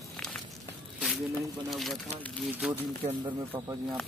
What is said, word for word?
ये नहीं बना हुआ था, ये दो दिन के अंदर में पापा जी यहाँ